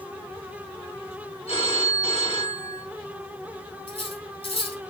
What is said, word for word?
(no speech)